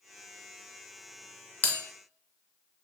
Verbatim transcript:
(no speech)